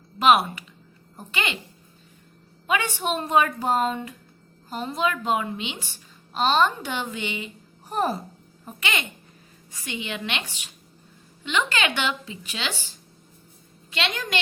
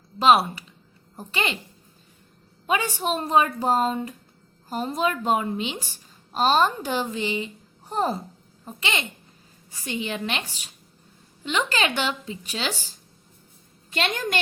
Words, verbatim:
bound. Okay. What is homeward bound? Homeward bound means on the way home. Okay. See here next. Look at the pictures. Can you name